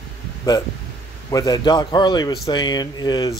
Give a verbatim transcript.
But what that Doc Harley was saying is